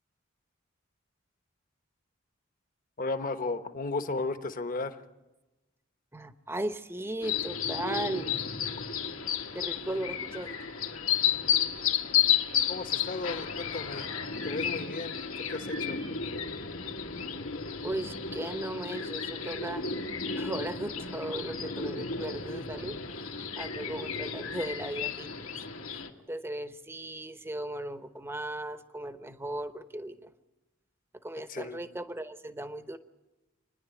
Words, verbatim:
Hola Majo, un gusto volverte a saludar. Ay, sí, total. Qué rico volver a escucharte. ¿Cómo has estado? Cuéntame, te ves muy bien, ¿qué te has hecho? Uy, ¿qué no me he hecho? Eso toca ahora con todo lo que tuve que cuidar de mi salud. Ando como tratando de la vida fitness. De hacer ejercicio, mover un poco más, comer mejor, porque uy, no. La comida es tan Excel- rica, pero a veces da muy duro.